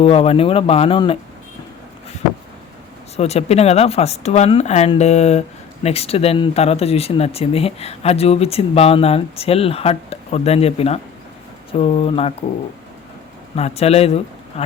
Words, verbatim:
అవన్నీ కూడా బాగానే ఉన్నాయి. సో చెప్పిన కదా first one and next then తర్వాత చూసి నచ్చింది, అది చూపించింది బాగుందా అని. చెల్ హట్ వద్దని చెప్పిన, సో నాకు నచ్చలేదు.